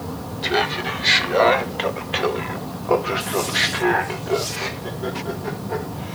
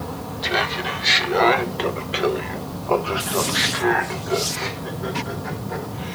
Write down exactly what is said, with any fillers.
Definitely, I ain't gonna kill you. I'm just gonna stare at death.